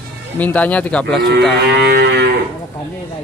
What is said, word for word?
Mintanya tiga belas juta.